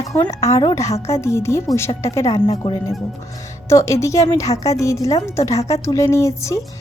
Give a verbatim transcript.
এখন আরও ঢাকা দিয়ে দিয়ে পুঁই শাকটাকে রান্না করে নেব। তো এদিকে আমি ঢাকা দিয়ে দিলাম, তো ঢাকা তুলে নিয়েছি।